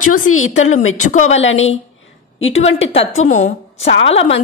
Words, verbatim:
చూసి ఇతరులు మెచ్చుకోవాలని ఇటువంటి తత్వము చాలా మంది